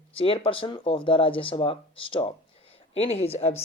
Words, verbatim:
chairperson of the Rajya Sabha, stop. In his absence,